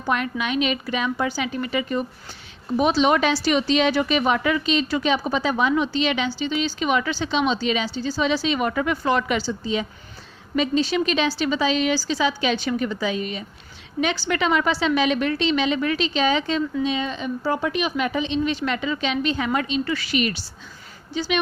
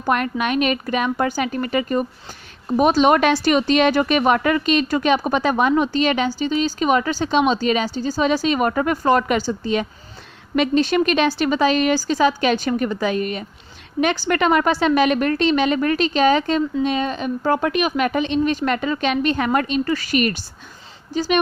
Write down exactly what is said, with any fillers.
Point nine eight gram पर centimetre cube. बहुत low density होती है, जो कि वाटर की, जो कि आपको पता है वन होती है डेंसिटी, तो ये इसकी वाटर से कम होती है डेंसिटी, जिस वजह से ये वाटर पे फ्लोट कर सकती है। मैग्नीशियम की डेंसिटी बताई हुई है, इसके साथ कैल्शियम की बताई हुई है। नेक्स्ट बेटा हमारे पास है मेलेबिलिटी। मेलेबिलिटी क्या है कि property of metal in which metal can be hammered into sheets, जिसमें